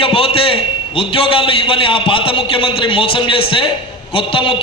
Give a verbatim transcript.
పోతే ఉద్యోగాలు ఇవ్వని ఆ పాత ముఖ్యమంత్రి మోసం చేస్తే కొత్త